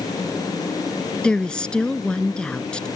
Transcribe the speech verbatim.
There is still one doubt.